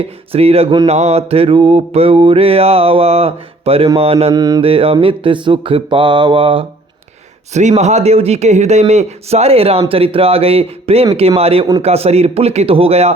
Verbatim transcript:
श्री रघुनाथ रूप उर आवा, परमानंद अमित सुख पावा। श्री महादेव जी के हृदय में सारे रामचरित्र आ गए। प्रेम के मारे उनका शरीर पुलकित हो गया।